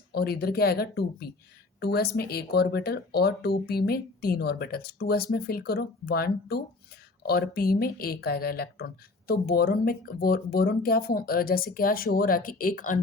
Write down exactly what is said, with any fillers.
और इधर क्या आएगा टू पी, टू एस में एक ऑर्बिटल और टू पी में तीन ऑर्बिटल्स। टू एस में फिल करो वन टू और पी में एक आएगा इलेक्ट्रॉन। तो बोरॉन में बोरॉन क्या फॉर्म, जैसे क्या शो हो रहा है कि एक